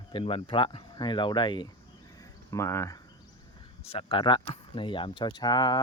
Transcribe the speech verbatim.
เป็นวันพระให้เราได้มาสักการะในยามเช้าๆ